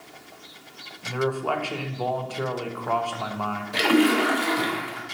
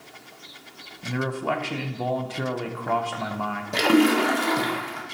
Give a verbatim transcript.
And the reflection involuntarily crossed my mind.